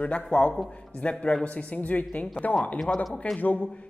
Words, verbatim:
da Qualcomm, Snapdragon seiscentos e oitenta. Então, ó, ele roda qualquer jogo